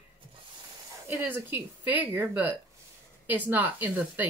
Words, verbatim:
It is a cute figure, but it's not in the theme.